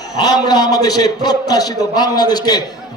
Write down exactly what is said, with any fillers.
আমরা আমাদের সেই প্রত্যাশিত বাংলাদেশকে